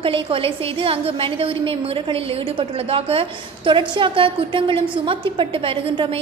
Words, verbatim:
மக்களை கொலை செய்து அங்கு மனித உரிமை மீறல்களில் ஈடுபட்டுள்ளதாக தொடர்ச்சியாக குற்றங்களும் சுமத்தப்பட்டு வருகின்றமை